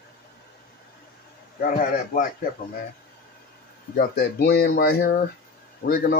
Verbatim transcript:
Gotta have that black pepper, man. You got that blend right here, oregano.